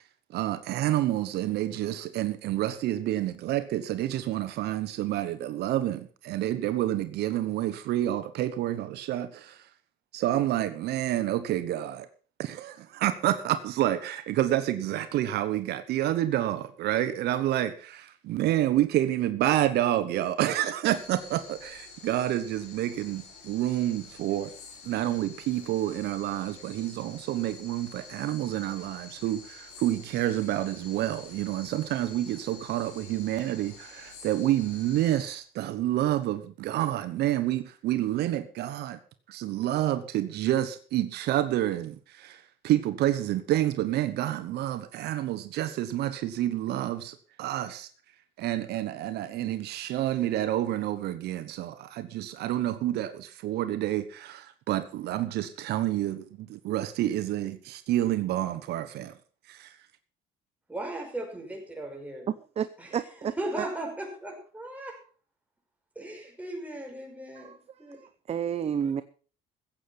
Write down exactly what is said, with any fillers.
uh, animals, and they just and and Rusty is being neglected, so they just want to find somebody to love him, and they they're willing to give him away free, all the paperwork, all the shots. So I'm like, man, okay, God. I was like, because that's exactly how we got the other dog, right? And I'm like, man, we can't even buy a dog, y'all. God is just making room for not only people in our lives, but He's also making room for animals in our lives who who He cares about as well. You know, and sometimes we get so caught up with humanity that we miss the love of God. Man, we we limit God's love to just each other and people, places, and things. But man, God loves animals just as much as He loves us. And and and I- and He's showing me that over and over again. So I just I don't know who that was for today, but I'm just telling you, Rusty is a healing balm for our family. Why I feel convicted over here? Amen, amen. Amen.